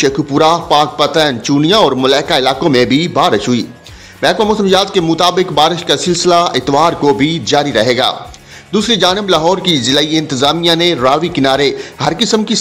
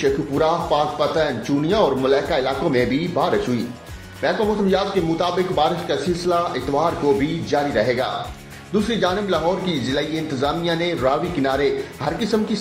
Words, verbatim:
शेखुपुरा, पाकपतन, चूनिया और मलैका इलाकों में भी बारिश हुई। महकमा मौसमियात के मुताबिक बारिश का सिलसिला इतवार को भी जारी रहेगा। दूसरी जानब लाहौर की जिला इंतजामिया ने रावी किनारे हर किस्म की